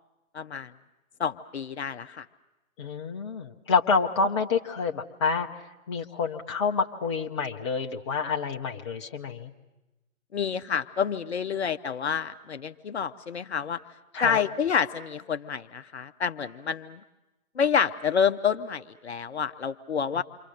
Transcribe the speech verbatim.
ประมาณ สอง ปีได้แล้วค่ะ อืม แล้วเราก็ไม่ได้เคยแบบว่ามีคนเข้ามาคุยใหม่เลย หรือว่าอะไรใหม่เลยใช่ไหม? มีค่ะ ก็มีเรื่อย ๆ แต่ว่าเหมือนอย่างที่บอกใช่ไหมคะว่า คใจ่ะ ก็อยากจะมีคนใหม่นะคะ แต่เหมือนมันไม่อยากจะเริ่มต้นใหม่อีกแล้วอะ เรากลัวว่า